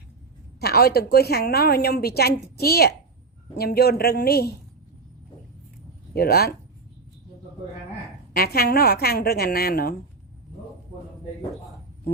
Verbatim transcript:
thả ôi từng côi khăn nó nhom bị chanh chia nhom vô rừng đi vô lớn à khăn nó khăn rừng anh nè